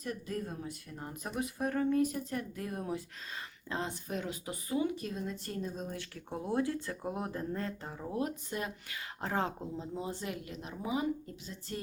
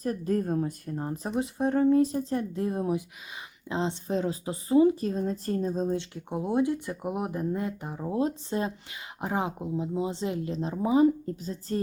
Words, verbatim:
Дивимось фінансову сферу місяця, дивимось а, сферу стосунків. І на цій невеличкій колоді, це колода не Таро, це оракул Мадмуазель Ленорман. І за цією